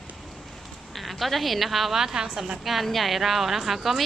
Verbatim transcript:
ก็จะเห็นนะคะว่าทางสำนักงานใหญ่เรานะคะก็ไม่